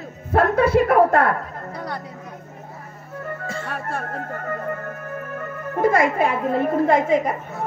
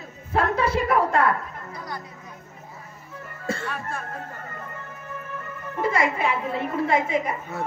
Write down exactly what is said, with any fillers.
संत शिकवतात. कुठे जायचंय आजीला? इकडून जायचंय का?